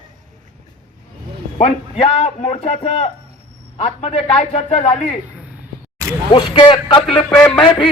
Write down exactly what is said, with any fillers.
पण या मोर्चाचं आतमध्ये काय चर्चा झाली, उसके कत्ल पे मैं भी